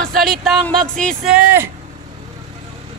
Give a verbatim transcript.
Salitang magsisi.